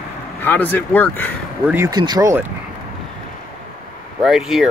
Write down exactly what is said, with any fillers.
How does it work? Where do you control it? Right here.